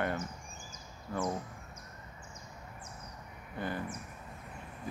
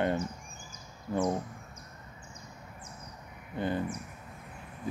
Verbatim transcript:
I am no and